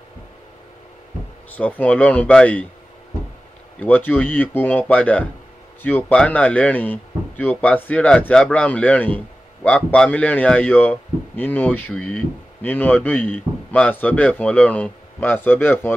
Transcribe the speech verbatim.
sọ fún Ọlọ́run báyìí, ìwọ tí o yí ipò wọn padà, tí o pa Hánà lẹ́rìn, tí o pa Sárà àti Ábúráhámù lẹ́rìn, wá pa mí lẹ́rìn ayọ̀ nínú oṣù yìí, nínú ọdún yìí. Máa sọ bẹ́ẹ̀ fún Ọlọ́run, máa sọ bẹ́ẹ̀ fún Ọlọ́run.